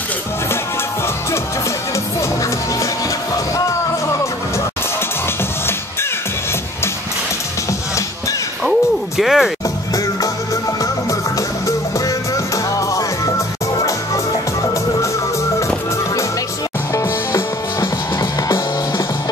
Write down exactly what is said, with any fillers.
Oh, Gary.